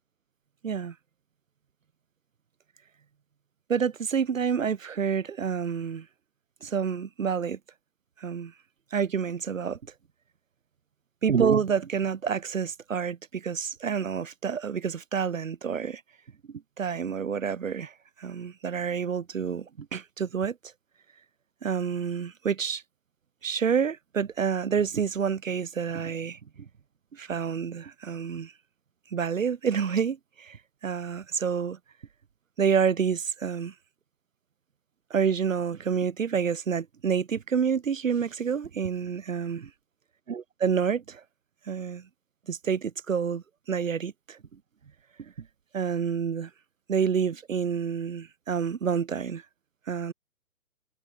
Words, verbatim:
Yeah, but at the same time, I've heard um, some valid um, arguments about people that cannot access art because I don't know of ta- because of talent or time or whatever, um, that are able to to do it. Um, which sure, but uh, there's this one case that I found um, valid in a way. Uh, so they are these um, original community, I guess, nat- native community here in Mexico, in um, the north. Uh, the state it's called Nayarit, and they live in um, mountain.